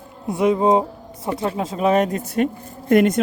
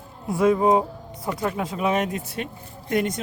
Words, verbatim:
জৈব ছত্রাকনাশক লাগাই দিচ্ছি। এই যে নিচে